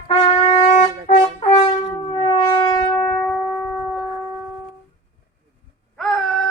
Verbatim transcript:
(no speech)